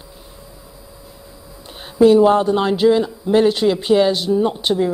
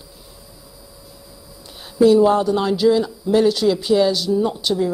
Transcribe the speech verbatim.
Meanwhile, the Nigerian military appears not to be